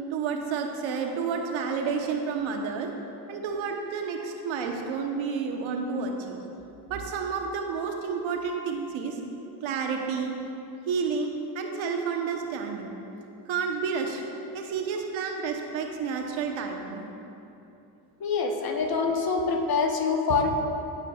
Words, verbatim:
towards success, towards validation from other, and towards the next milestone we want to achieve. But some of the most important things is clarity, healing and self-understanding. Can't be rushed. A serious plan respects natural time. Yes, and it also prepares you for